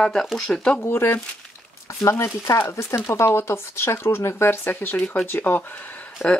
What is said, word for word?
uszy do góry. Z Magnetika występowało to w trzech różnych wersjach, jeżeli chodzi o